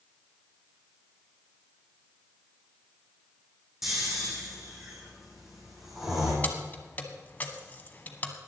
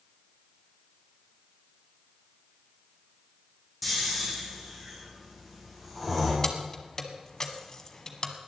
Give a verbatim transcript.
(no speech)